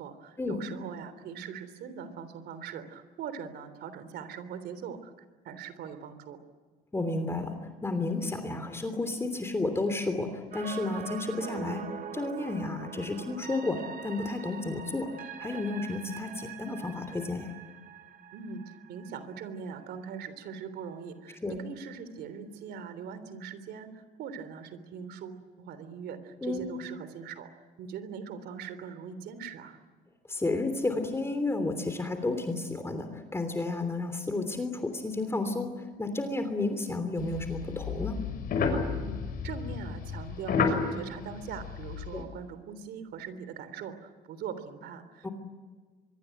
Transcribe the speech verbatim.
有时候呀，可以试试新的放松方式，或者呢，调整下生活节奏，看看是否有帮助。我明白了。那冥想呀和深呼吸，其实我都试过，但是呢，坚持不下来。正念呀，只是听说过，但不太懂怎么做。还有没有什么其他简单的方法推荐呀？嗯，冥想和正念啊，刚开始确实不容易。你可是，以试试写日记啊，留安静时间，或者呢是听舒缓的音乐，这些都嗯。适合新手。你觉得哪种方式更容易坚持啊？写日记和听音乐，我其实还都挺喜欢的，感觉呀能让思路清楚，心情放松。那正念和冥想有没有什么不同呢？正念啊，强调是觉察当下，比如说关注呼吸和身体的感受，不做评判。